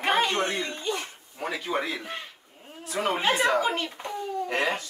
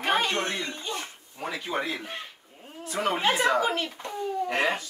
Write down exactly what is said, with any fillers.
Mwana kiwa real. Mwana kiwa real. Sio nauliza. Eh?